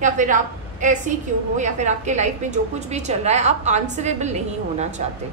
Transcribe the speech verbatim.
या फिर आप ऐसे क्यों हो, या फिर आपके लाइफ में जो कुछ भी चल रहा है आप आंसरेबल नहीं होना चाहते।